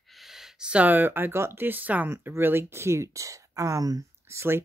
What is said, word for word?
So I got this um really cute um sleep